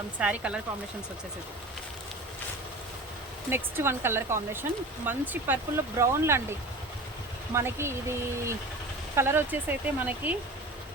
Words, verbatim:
Sari colour combinations వచ్చేసేది. Next one colour combination మంచి పర్పుల్లో బ్రౌన్లో అండి. మనకి ఇది కలర్ వచ్చేసి అయితే మనకి